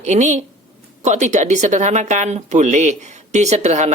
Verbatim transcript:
Ini kok tidak disederhanakan? Boleh disederhanakan.